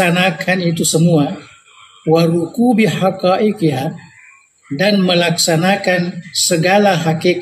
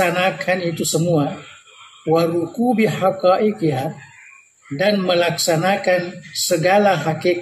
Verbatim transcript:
melaksanakan itu semua, wa rukubi haqaiqiha, dan melaksanakan segala hakikat